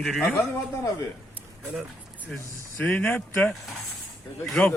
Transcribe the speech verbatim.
Efendim Adnan abi. Zeynep de